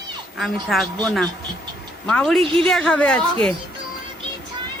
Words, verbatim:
আমি থাকবো না। মা বুড়ি কি দিয়ে খাবে আজকে?